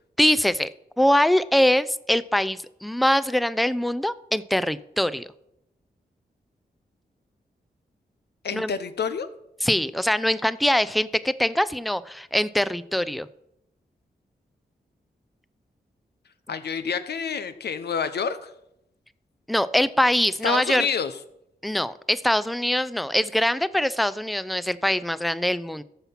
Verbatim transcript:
Dícese, ¿cuál es el país más grande del mundo en territorio? No ¿En en- territorio? sí, o sea, no en cantidad de gente que tenga, sino en territorio. Ah, yo diría que, que Nueva York, No, el país, Nueva Estados York, Unidos. no, Estados Unidos no. Es grande, pero Estados Unidos no es el país más grande del mundo.